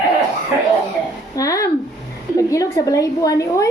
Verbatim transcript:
Am, pagilog sa balahibo ani oy.